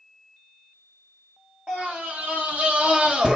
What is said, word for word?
(no speech)